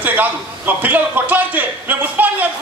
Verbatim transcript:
కాదు మా పిల్లలు కొట్లాడితే మేము ఉస్మానియా